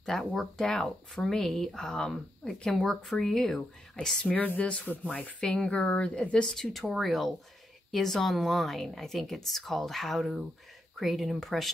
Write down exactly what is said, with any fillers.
that worked out for me. Um, it can work for you. I smeared this with my finger. This tutorial is online. I think it's called How to Create an Impression